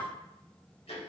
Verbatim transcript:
(no speech)